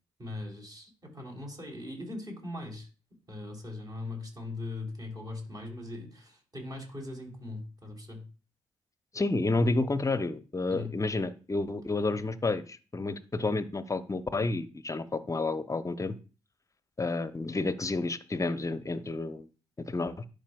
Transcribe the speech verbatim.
Mas, epá, não, não sei, identifico-me mais. Eh, ou seja, não é uma questão de, de quem é que eu gosto mais, mas eh, tenho mais coisas em comum, estás a perceber? Sim, e não digo o contrário. Uh, Hum, imagina, eu, eu adoro os meus pais, por muito que atualmente não falo com o meu pai, e, e já não falo com ela há, há algum tempo, uh, devido a quesílios que tivemos en- entre, entre nós.